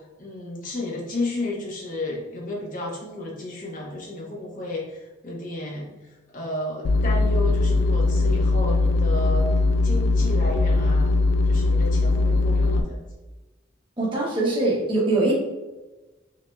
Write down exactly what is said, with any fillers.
嗯，是你的积蓄就是有没有比较充足的积蓄呢？就是你会不会有点呃担忧，就是如果辞以后你的经济来源啊，就是你的钱会不会够用啊？这样子。我当时是有有一